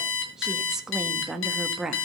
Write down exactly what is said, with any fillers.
she exclaimed under her breath.